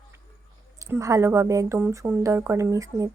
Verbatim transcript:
ভালোভাবে একদম সুন্দর করে মিশিয়ে